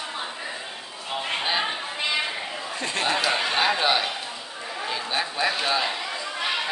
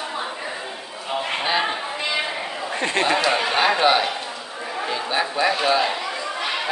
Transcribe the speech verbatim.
Bác rồi, bác rồi. Tiền bác bác rồi.